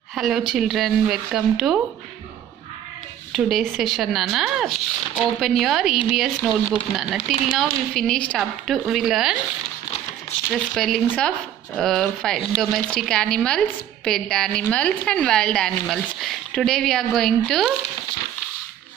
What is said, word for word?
Hello children, welcome to today's session. Nana, open your E V S notebook. Nana, till now we finished up to we learned the spellings of uh, five domestic animals, pet animals and wild animals. Today we are going to